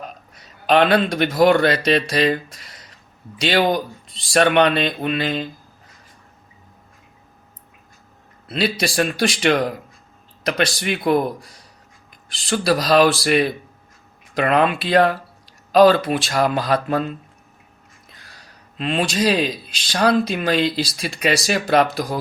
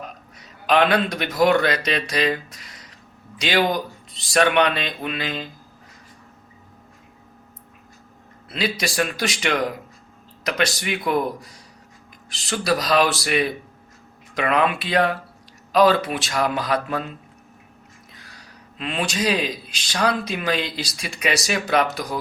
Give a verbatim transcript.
आनंद विभोर रहते थे। देव शर्मा ने उन्हें नित्य संतुष्ट तपस्वी को शुद्ध भाव से प्रणाम किया और पूछा, महात्मन, मुझे शांतिमय स्थिति कैसे प्राप्त हो